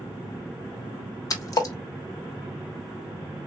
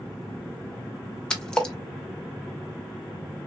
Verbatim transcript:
(no speech)